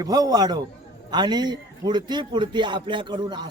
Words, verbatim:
वैभव वाढो आणि पुढती पुढती आपल्याकडून